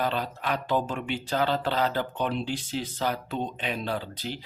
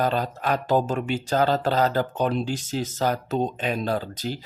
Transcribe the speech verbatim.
atau berbicara terhadap kondisi satu energi